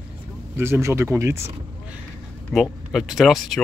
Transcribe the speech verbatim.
Deuxième jour de conduite. Bon, bah, tout à l'heure si tu